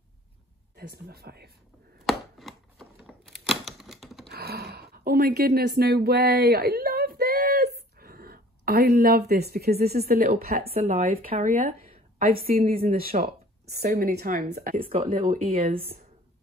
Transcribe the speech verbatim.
There's number five. Oh my goodness, no way. I love this. I love this because this is the little Pets Alive carrier. I've seen these in the shop so many times. It's got little ears